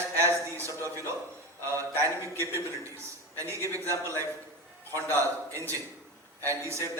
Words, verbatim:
as the sort of, you know, uh, dynamic capabilities. And he gave example like Honda's engine, and he said that